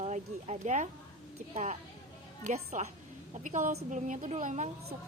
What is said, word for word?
lagi ada kita gas lah. Tapi kalau sebelumnya tuh dulu emang suka